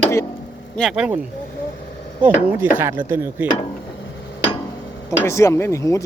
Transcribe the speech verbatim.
แยกไปทั้งหมดโอ้หูที่ขาดเลยตัวนี้พี่ต้องไปเสื่อมเลยนี่หู